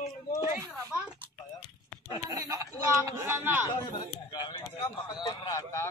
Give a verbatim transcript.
Ay,